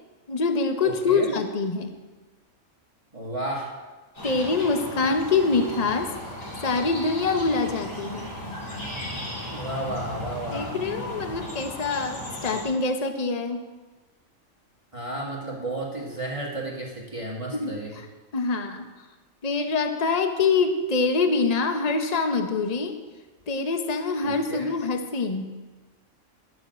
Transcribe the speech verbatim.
जो दिल को छू ओके। जाती है। वाह! तेरी मुस्कान की मिठास सारी दुनिया भुला जाती है। वाह, वाह, वाह, वाह! देख रहे हो मतलब कैसा स्टार्टिंग कैसा किया है। हाँ, मतलब बहुत ही ज़हर तरीके से किया है, मस्त है ये। हाँ, फिर आता है कि तेरे बिना हर शाम अधूरी, तेरे संग हर ओके। सुबह हसीन।